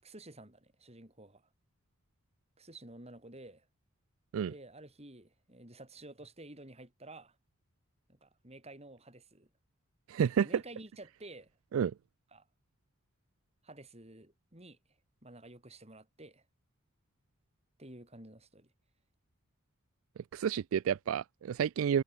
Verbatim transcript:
クスシさんだね、主人公が。クスシの女の子で、うん、である日自殺しようとして井戸に入ったら、なんか冥界のハデス冥界に行っちゃって、うん、ハデスにまあなんかよくしてもらってっていう感じのストーリー。クスシって言うとやっぱ最近有